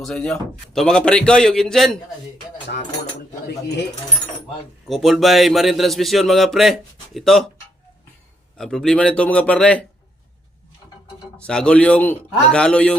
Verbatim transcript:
sa inyo. Ito mga pariko, yung engine. Coupled by marine transmission mga pre. Ito. Ang problema nito mga pare, sagol yung, naghalo yung